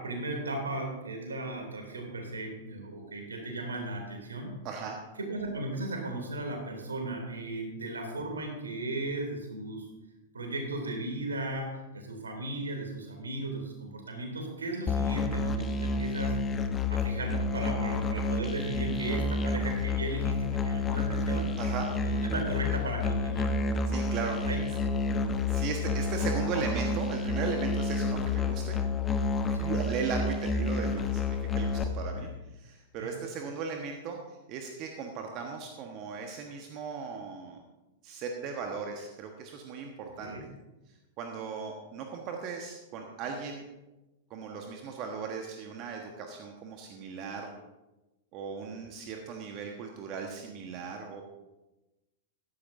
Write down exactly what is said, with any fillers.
La primera etapa, que es la atracción per se, eh, o que ya te llama la atención, Ajá. ¿qué pasa cuando empiezas a conocer a la persona, eh, de la forma en que es, de sus proyectos de vida, de su familia, de sus amigos, de sus comportamientos? ¿Qué es lo siguiente que te empiezas a fijar para para poder decir que esta pareja que viene Ajá. es la correcta para ti? Sí, claro. Sí, este este segundo elemento, el primer elemento es eso, ¿no? Que me guste. Y hablé largo y tendido de lo que significa el gusto para mí. Pero este segundo elemento es que compartamos como ese mismo set de valores. Creo que eso es muy importante. Okey. Cuando no compartes con alguien como los mismos valores y una educación como similar, o un cierto nivel cultural similar, o